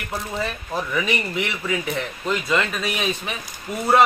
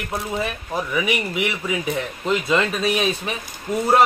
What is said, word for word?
पल्लू है और रनिंग मील प्रिंट है, कोई जॉइंट नहीं है इसमें, पूरा